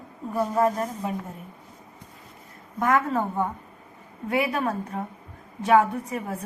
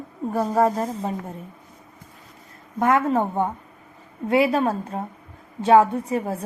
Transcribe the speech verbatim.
गंगाधर बनगरे. भाग नववा. वेदमंत्र जादूचे वजन.